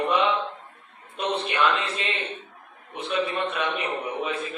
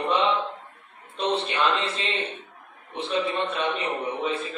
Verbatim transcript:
होगा तो उसके आने से उसका दिमाग खराब नहीं होगा, वो ऐसे